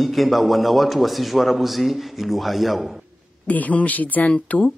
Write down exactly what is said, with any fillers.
ikemba wana watu wasijua rabuzi iluha yao. Dehum jizan tu